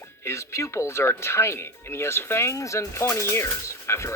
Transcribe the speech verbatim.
His pupils are tiny, and he has fangs and pointy ears. After